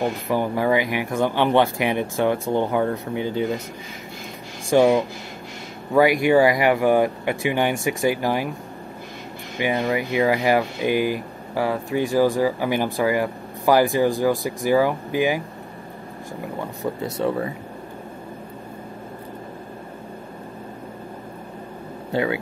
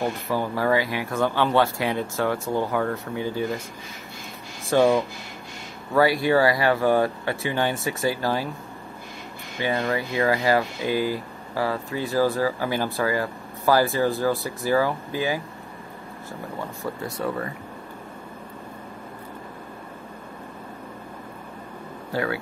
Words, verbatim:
hold the phone with my right hand because I'm, I'm left-handed, so it's a little harder for me to do this. So right here I have a, a two nine six eight nine, and right here I have a uh, three zero zero. I mean, I'm sorry, a five zero zero six zero B A. So I'm going to want to flip this over. There we go.